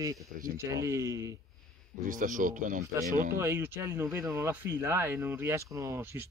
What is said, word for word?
Gli uccelli così sta sotto e non sta sotto e gli uccelli non vedono la fila e non riescono, si